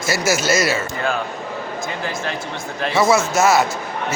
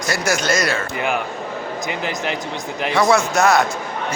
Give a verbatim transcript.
Ten days later. Yeah, ten days later was the day. How was that?